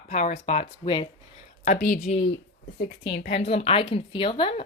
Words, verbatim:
power spots with a B G sixteen pendulum. I can feel them,